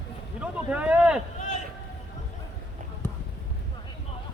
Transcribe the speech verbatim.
이러도 돼.